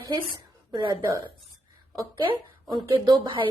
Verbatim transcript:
his brothers. Okay, उनके दो भाई